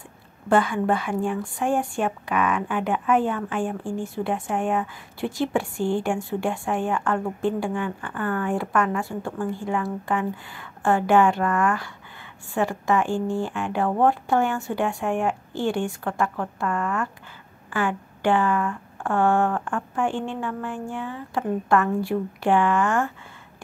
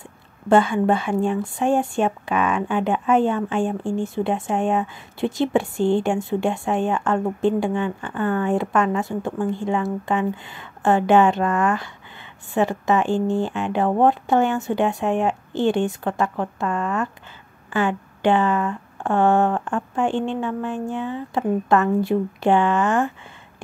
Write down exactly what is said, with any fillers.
bahan-bahan yang saya siapkan. Ada ayam, ayam ini sudah saya cuci bersih dan sudah saya alupin dengan air panas untuk menghilangkan uh, darah. Serta ini ada wortel yang sudah saya iris kotak-kotak, ada uh, apa ini namanya, kentang juga.